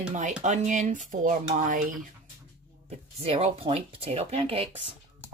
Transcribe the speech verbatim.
my onion for my zero point potato pancakes.